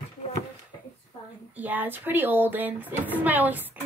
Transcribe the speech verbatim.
to be honest. It's fine. Yeah, it's pretty old, and this is my only